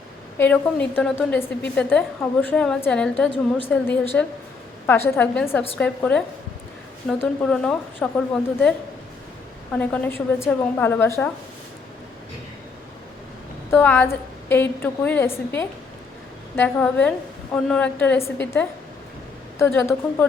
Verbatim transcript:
এরকম নিত্য নতুন রেসিপি পেতে অবশ্যই আমার চ্যানেলটা ঝুমুর হেলদি হেসেল পাশে থাকবেন সাবস্ক্রাইব করে। নতুন পুরনো সকল বন্ধুদের অনেক অনেক শুভেচ্ছা এবং ভালোবাসা। তো আজ এইটুকুই রেসিপি, দেখা হবে অন্য একটা রেসিপিতে। তো যতক্ষণ